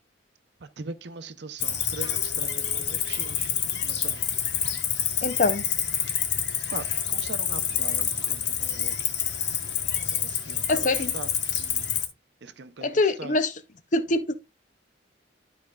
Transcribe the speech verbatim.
Pá, tive aqui uma situação extremamente estranha com os meus peixinhos. Passou. Então, Pá, começaram a apelar de um tempo para o outro. Pá, eu fiquei um a bocado sério? assustado. Eu fiquei um bocadinho Então, assustado. mas que tipo